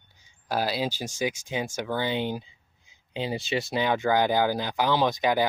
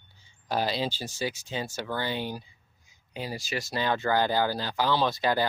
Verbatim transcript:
uh, inch and six tenths of rain, and it's just now dried out enough. I almost got out